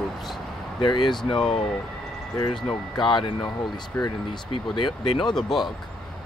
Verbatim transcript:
There is no, there is no God and no Holy Spirit in these people. They they know the book,